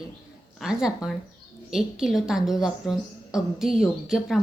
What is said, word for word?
आज आपण एक किलो तांदूळ वापरून अगदी योग्य प्रमाणात